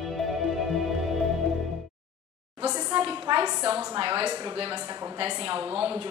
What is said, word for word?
Você sabe quais são os maiores problemas que acontecem ao longo de